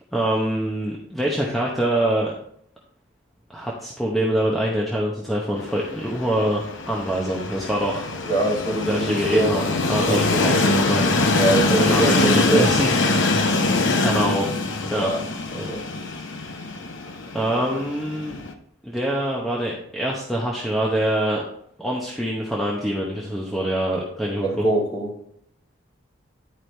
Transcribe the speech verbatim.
Ähm, welcher Charakter hat Probleme damit, eigene Entscheidungen zu treffen und folgt nur Anweisungen? Das war doch Ja, das war der T W E. Ja, das Genau. Ja. Ähm, wer war der erste Hashira, der on-screen von einem Demon getötet wurde? Ja, Rengoku. Goku.